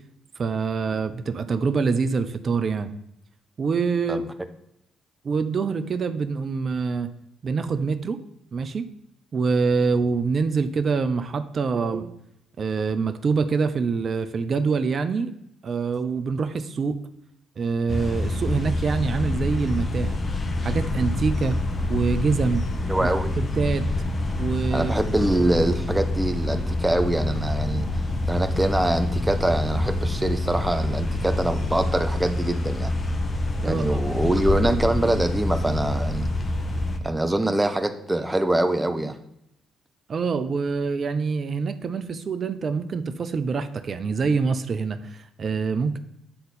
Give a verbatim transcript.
فبتبقى تجربة لذيذة الفطار يعني. و... طب حلو. والظهر كده بنقوم آه، بناخد مترو ماشي، و- وبننزل كده محطة آه، مكتوبة كده في ال- في الجدول يعني، آه، وبنروح السوق. آه، السوق هناك يعني عامل زي المتاحف، حاجات أنتيكة وجزم حلو قوي. وتيشيرتات و انا بحب ال- الحاجات دي الانتيكه قوي يعني. انا يعني لو هناك لقينا انتيكاتا يعني انا احب اشتري الصراحه الانتيكات. انا بقدر الحاجات دي جدا يعني. يعني اه و- واليونان كمان بلد قديمه فانا يعني يعني اظن نلاقي حاجات حلوه قوي قوي يعني. اه ويعني هناك كمان في السوق ده انت ممكن تفاصل براحتك يعني زي مصر هنا. آه، ممكن